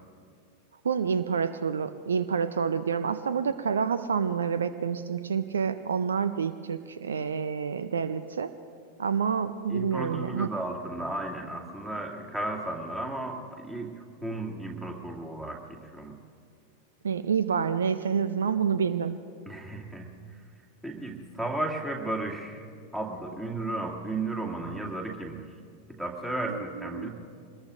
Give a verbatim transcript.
Hun İmparatorluğu, İmparatorluğu diyorum. Aslında burada Kara Hasanlıları beklemiştim çünkü onlar da ilk Türk eee, devleti. Ama bilmiyorum İmparatorluk adı onu. altında aynen aslında Karahanlılar ama ilk Hun İmparatorluğu olarak geçiyormuş. E, iyi bari neyse en azından bunu bildim. Peki Savaş ve Barış adlı ünlü, ünlü romanın yazarı kimdir? Kitap seversin sen bil.